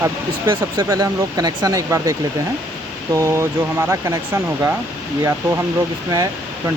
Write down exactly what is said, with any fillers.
अब इस पर सबसे पहले हम लोग कनेक्शन एक बार देख लेते हैं। तो जो हमारा कनेक्शन होगा या तो हम लोग इसमें